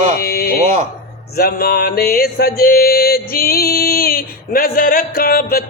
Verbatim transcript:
ज़माने सजे जी नज़र का